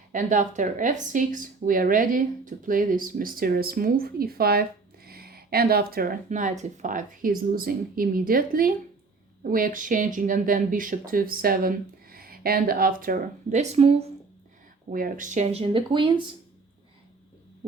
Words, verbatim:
And after f six, we are ready to play this mysterious move, e five. And after knight e five, he's losing immediately. We're exchanging, and then bishop to f seven. And after this move, we are exchanging the queens.